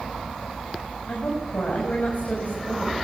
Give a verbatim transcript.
I hope, Cora, you are not so disappointed.